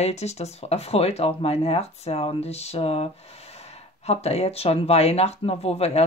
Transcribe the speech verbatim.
Das erfreut auch mein Herz, ja. Und ich äh, habe da jetzt schon Weihnachten, obwohl wir erst